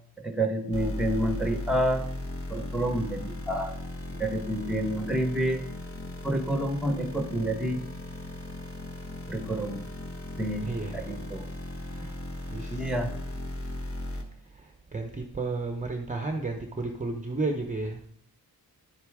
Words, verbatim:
Ketika dipimpin Menteri A, kurikulum menjadi A. Ketika dipimpin Menteri B, kurikulum pun ikut menjadi kurikulum B, kayak gitu. Isinya ya ganti pemerintahan, ganti kurikulum juga gitu ya.